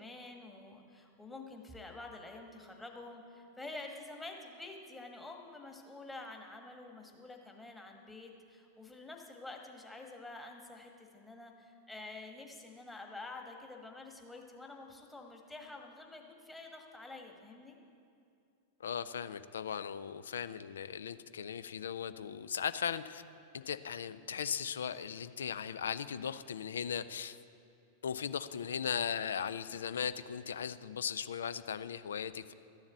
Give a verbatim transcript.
كمان و وممكن في بعض الأيام تخرّجهم، فهي التزامات بيت يعني أم مسؤولة عن عمل ومسؤولة كمان عن بيت، وفي نفس الوقت مش عايزة بقى أنسى حتّة إن أنا آآ نِفْسي إن أنا أبقى قاعدة كده بامارس هوايتي وأنا مبسوطة ومرتاحة من غير ما يكون في أي ضغط عليّا، فاهمني؟ آه فاهمِك طبعًا، وفاهم ال اللي أنتِ بتتكلمي فيه دوّة، وساعات فعلًا أنتِ يعني بتحسي شوية اللي أنتِ هيبقى عليكِ ضغط من هنا وفي ضغط من هنا على التزاماتِك وأنتِ عايزة تتبسطي شوية وعايزة تعملي هواياتِك.